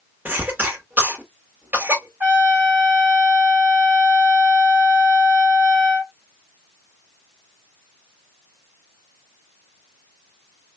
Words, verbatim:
(no speech)